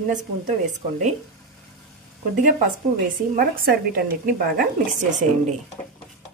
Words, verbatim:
చిన్న స్పూన్తో వేసుకోండి. కొద్దిగా పసుపు వేసి మరొకసారి వీటన్నిటిని బాగా మిక్స్ చేసేయండి.